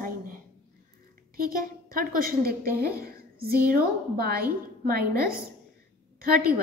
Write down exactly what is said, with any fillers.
Sign है। ठीक है, थर्ड क्वेश्चन देखते हैं। Zero by minus thirty one